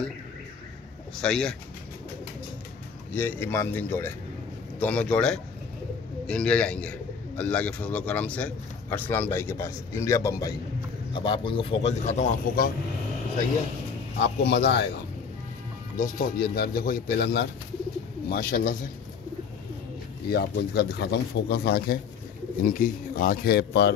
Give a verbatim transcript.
सही है। ये इमामुद्दीन जोड़े, दोनों जोड़े इंडिया जाएंगे अल्लाह के फजल व करम से अरसलान भाई के पास, इंडिया बम्बई। अब आपको इनको फोकस दिखाता हूँ आँखों का, सही है, आपको मज़ा आएगा दोस्तों। ये नर देखो, ये पहला नर माशाल्लाह से, ये आपको इनका दिखाता हूँ फोकस। आँखें इनकी, आँखें पर